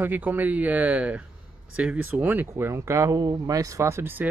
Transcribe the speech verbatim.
Aqui, como ele é serviço único, é um carro mais fácil de ser